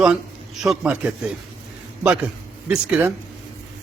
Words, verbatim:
Şu an Şok Market'teyim. Bakın, bisküvim